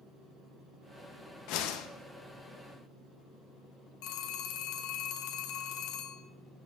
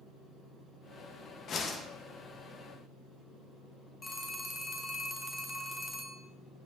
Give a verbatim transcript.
(no speech)